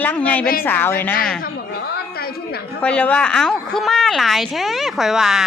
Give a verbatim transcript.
ลังใหญ่เป็นสาวเลยนะคอยเลยว่าเอ้าคือมาหลายแท้คอยว่า